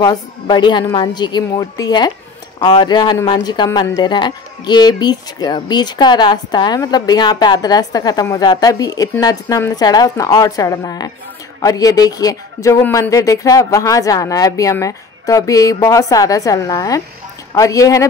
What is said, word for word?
बहुत बड़ी हनुमान जी की मूर्ति है और हनुमान जी का मंदिर है। ये बीच बीच का रास्ता है, मतलब यहाँ पे आधा रास्ता ख़त्म हो जाता है। भी इतना जितना हमने चढ़ा है उतना और चढ़ना है। और ये देखिए जो वो मंदिर दिख रहा है वहाँ जाना है अभी हमें, तो अभी बहुत सारा चलना है। और ये है ना